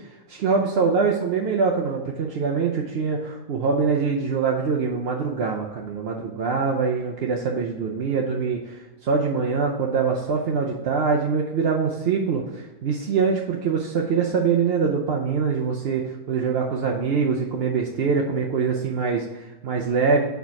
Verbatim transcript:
Acho que hobbies saudáveis são bem melhor, Camila, porque antigamente eu tinha o hobby, né, de, de jogar videogame. Eu madrugava, Camila, eu madrugava e não queria saber de dormir, ia dormir só de manhã, acordava só final de tarde, meio que virava um ciclo viciante, porque você só queria saber ali, né, da dopamina, de você poder jogar com os amigos e comer besteira, comer coisa assim mais, mais leve.